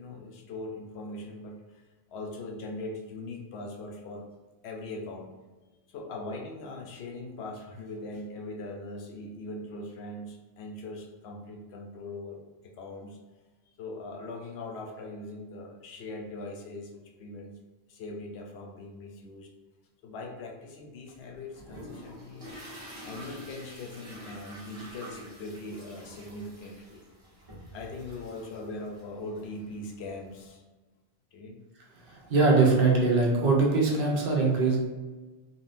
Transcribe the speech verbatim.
you know store information, but also generate unique passwords for every account. So avoiding uh, sharing password with any, with others, e- even close friends, ensures complete control over accounts. So uh, logging out after using the shared devices, which prevents saved data from being misused. So by practicing these habits consistently, anyone can strengthen uh, digital security uh, significantly. I think you're also aware of uh, O T P scams, right? Yeah, definitely. Like O T P scams are increasing